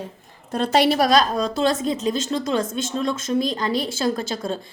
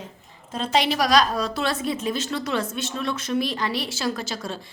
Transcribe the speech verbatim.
तर ताईने बघा तुळस घेतले, विष्णू तुळस, विष्णू लक्ष्मी आणि शंखचक्र